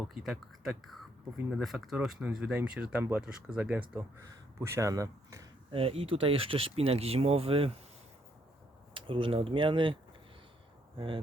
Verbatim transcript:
I tak, tak powinno de facto rosnąć. Wydaje mi się, że tam była troszkę za gęsto posiana. I tutaj jeszcze szpinak zimowy, różne odmiany.